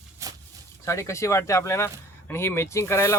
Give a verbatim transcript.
साडी कशी वाटते आपल्याला आणि ही मॅचिंग करायला